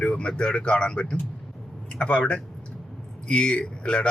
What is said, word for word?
ഒരു മെത്തേഡ് കാണാൻ പറ്റും. അപ്പോൾ അവിടെ ഈ ലഡാക്ക്